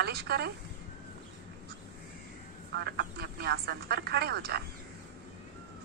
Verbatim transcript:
मालिश करें और अपने अपने आसन पर खड़े हो जाएं।